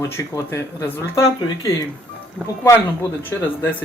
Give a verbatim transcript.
Очікувати результату, який буквально буде через десять